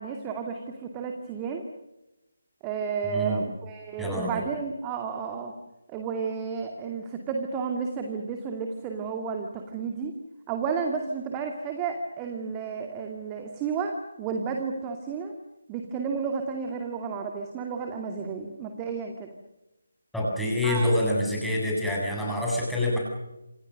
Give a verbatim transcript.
ناس ويقعدوا يحتفلوا تلات أيام آآ إمم، يا و نهار أبيض! وبعدين آه، آه، آه، آه، والستات بتوعهم لسه بيلبسوا اللبس اللي هو التقليدي، أولًا بس عشان تبقى عارف حاجة ال ال سيوة والبدو بتوع سينا بيتكلموا لغة تانية غير اللغة العربية، اسمها اللغة الأمازيغية مبدئيًا كده. طب دي إيه اللغة الأمازيغية ديّة يعني؟ أنا ما أعرفش أتكلم